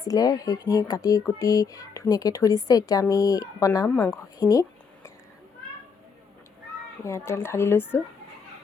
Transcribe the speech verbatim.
আছিলে সেইখিনি কাটি কুটি ধুনীয়াকৈ থৈ দিছে। এতিয়া আমি বনাম মাংসখিনি। তেল ঢালি লৈছোঁ।